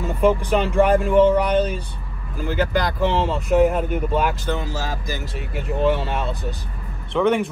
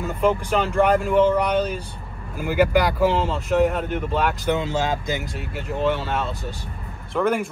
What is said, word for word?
I'm gonna focus on driving to O'Reilly's, and when we get back home, I'll show you how to do the Blackstone lab thing so you can get your oil analysis. So everything's